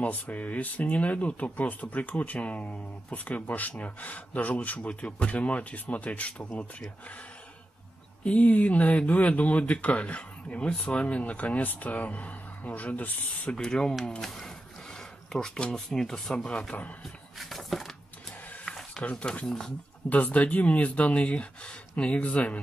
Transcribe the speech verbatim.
Если не найду, то просто прикрутим, пускай башня, даже лучше будет ее поднимать и смотреть, что внутри. И найду, я думаю, декаль. И мы с вами наконец-то уже соберем то, что у нас не до собрата. Скажем так, да сдадим не сданный на экзамен.